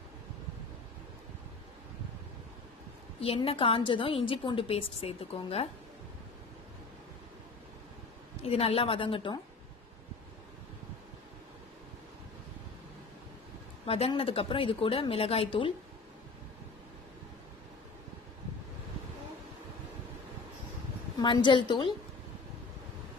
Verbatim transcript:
எண்ணெய் காஞ்சதும் இஞ்சி பூண்டு பேஸ்ட் சேர்த்துக்கோங்க. இது நல்லா வதங்கட்டும். வதங்கினதுக்கு அப்புறம் இது கூட மிளகாய் தூள், மஞ்சள் தூள்,